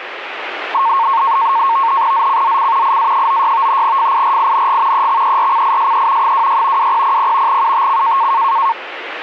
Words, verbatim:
(no speech)